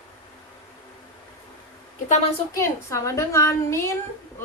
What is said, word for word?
Kita masukin sama dengan min